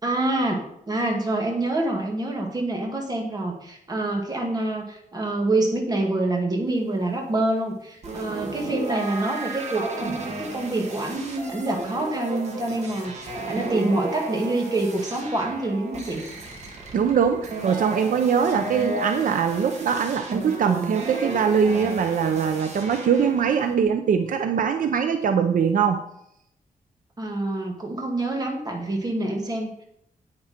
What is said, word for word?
À, à rồi em nhớ rồi, em nhớ rồi, phim này em có xem rồi. À, cái anh uh, Will Smith này vừa là diễn viên vừa là rapper luôn. À, cái phim này là nói về cái cuộc công cái công việc của ảnh, ảnh gặp khó khăn cho nên là ảnh đã tìm mọi cách để duy trì cuộc sống của ảnh, gì đúng không chị? Đúng, đúng. Rồi xong em có nhớ là cái ảnh là lúc đó ảnh là ảnh cứ cầm theo cái cái vali á, mà là là là trong đó chứa cái máy, ảnh đi ảnh tìm cách ảnh bán cái máy đó cho bệnh viện không? À, cũng không nhớ lắm tại vì phim này em xem